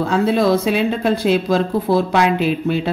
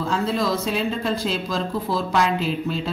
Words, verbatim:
అందులో cylindrical shape వరకు four point eight metres